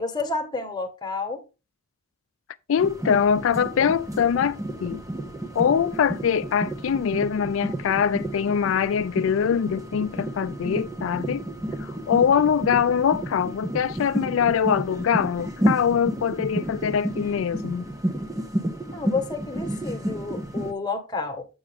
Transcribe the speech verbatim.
Você já tem um local? Então, eu estava pensando aqui, ou fazer aqui mesmo na minha casa, que tem uma área grande assim para fazer, sabe? Ou alugar um local. Você acha melhor eu alugar um local ou eu poderia fazer aqui mesmo? Não, você que decide o, o local.